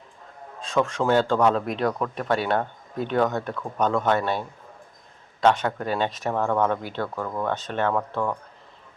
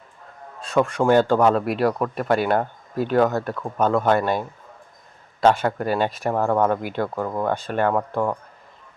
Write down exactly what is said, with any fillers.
সব সময় এত ভালো ভিডিও করতে পারি না, ভিডিও হয়তো খুব ভালো হয় নাই, তা আশা করি নেক্সট টাইম আরও ভালো ভিডিও করব। আসলে আমার তো